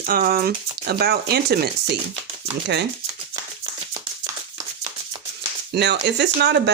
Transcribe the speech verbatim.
um, about intimacy, okay? Now, if it's not about